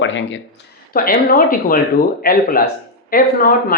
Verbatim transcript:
पढ़ेंगे। तो am not equal to L plus F not